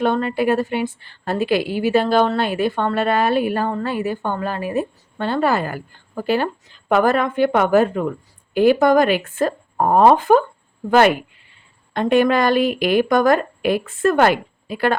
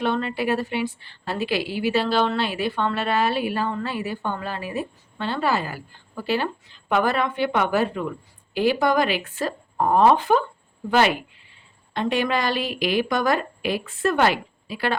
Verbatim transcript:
లెక్కలో ఉన్నట్టే కదా ఫ్రెండ్స్. అందుకే ఈ విధంగా ఉన్న ఇదే ఫార్ములా రాయాలి, ఇలా ఉన్న ఇదే ఫార్ములా అనేది మనం రాయాలి. ఓకేనా. Power of A power rule, A power X of why అంటే ఏం రాయాలి, ఏ పవర్ ఎక్స్ వై. ఇక్కడ